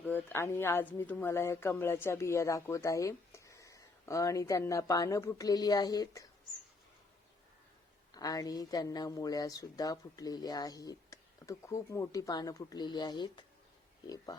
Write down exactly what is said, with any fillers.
आणि आज मी तुम्हाला ह्या कमळाच्या बिया दाखवत आहे आणि त्यांना पानं फुटलेली आहेत आणि त्यांना मुळ्या सुद्धा फुटलेल्या आहेत. तर खूप मोठी पानं फुटलेली आहेत. हे पहा,